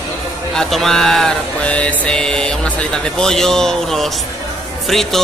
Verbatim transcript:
a tomar pues eh, unas salitas de pollo, unos fritos.